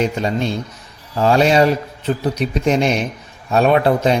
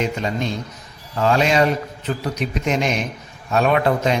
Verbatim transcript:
చేతులన్నీ ఆలయాల చుట్టూ తిప్పితేనే అలవాటు అవుతాయని